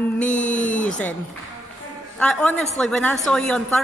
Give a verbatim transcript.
amazing. I, honestly, when I saw you on Thursday,